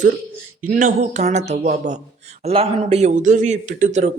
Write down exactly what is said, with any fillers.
இன்னஹு கான தவ்வாபா, அல்லாஹ்வினுடைய உதவியை பெற்றுத்தர